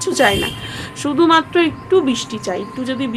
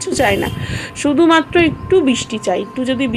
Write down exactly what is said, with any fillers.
যায় না, শুধুমাত্র একটু বৃষ্টি চাই, একটু যদি